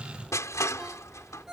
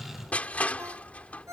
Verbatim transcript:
(no speech)